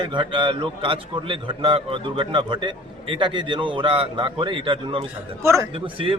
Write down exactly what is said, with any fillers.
লোক কাজ করলে ঘটনা দুর্ঘটনা ঘটে, এটাকে যেন ওরা না করে, এটার জন্য আমি সাবধান। দেখুন, সেভ